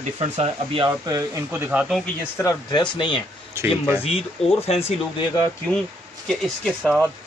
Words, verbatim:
Difference है। अभी आप इनको दिखाता हूँ कि ये इस तरह ड्रेस नहीं है, ये मजीद और फैंसी लुक देगा। क्यों कि इसके साथ